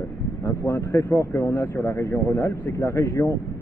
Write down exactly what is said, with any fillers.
Un point très fort que l'on a sur la région Rhône-Alpes, c'est que la région